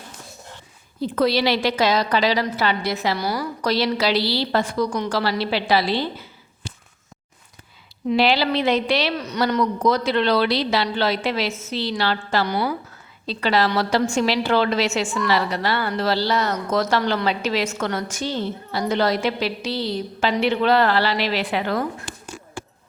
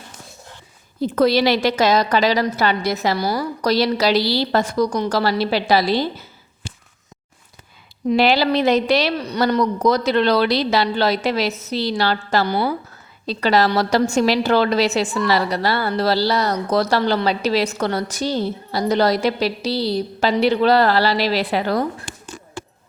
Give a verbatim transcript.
ఈ కొయ్యనైతే కడగడం స్టార్ట్ చేసాము. కొయ్యను కడిగి పసుపు కుంకుమ అన్నీ పెట్టాలి. నేల మీద అయితే మనము గోతిరులోడి దాంట్లో అయితే వేసి నాటుతాము. ఇక్కడ మొత్తం సిమెంట్ రోడ్డు వేసేస్తున్నారు కదా, అందువల్ల గోతంలో మట్టి వేసుకొని వచ్చి అందులో అయితే పెట్టి పందిరి కూడా అలానే వేశారు.